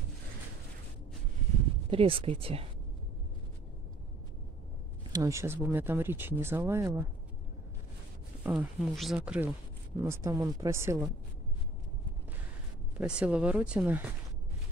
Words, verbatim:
Трескайте. Ой, сейчас бы у меня там Ричи не залаяла. А, муж закрыл. У нас там он просела. Просела воротина.